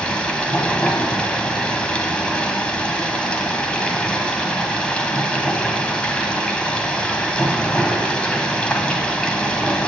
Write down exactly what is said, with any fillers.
(no speech)